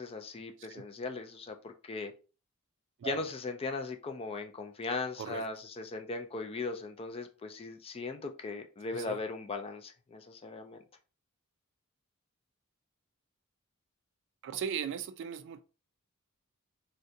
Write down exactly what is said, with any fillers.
así presenciales, o sea, porque ya no Claro. se sentían así como en confianza, Correcto. se sentían cohibidos, entonces, pues sí, siento que Sí, debe de sí. haber un balance necesariamente. Pero sí, en eso tienes mu